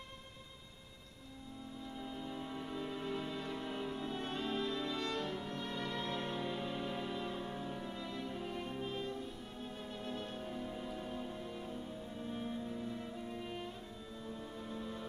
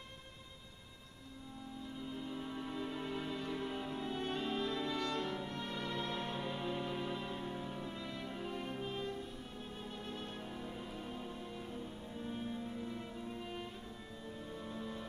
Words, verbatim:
(no speech)